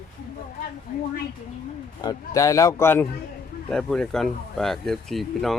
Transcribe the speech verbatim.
เอาใจแล้วก่อนใจพูดก่อนฝากเก็บสี่พี่น้อง